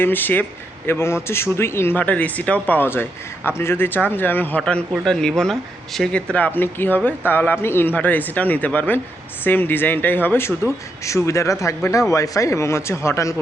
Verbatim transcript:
Same shape এবং হচ্ছে শুধু ইনভার্টার এসিটাও পাওয়া যায়। আপনি যদি চান যে আমি হট অ্যান্ড কুলটা নিব না, সেক্ষেত্রে আপনি কি হবে, তাহলে আপনি ইনভার্টার এসিটাও নিতে পারবেন। সেম ডিজাইনটাই হবে, শুধু সুবিধাটা থাকবে না ওয়াইফাই এবং হচ্ছে হট অ্যান্ড